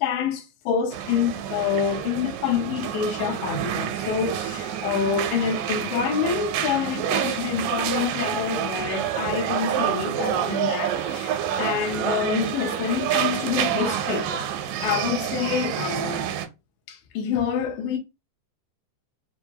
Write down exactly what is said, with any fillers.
stands first in, uh, in the complete Asia Pacific. So, uh, and then employment, uh, employment uh, I can say around that. And uh, yes, when it comes to the history, I would say uh, here we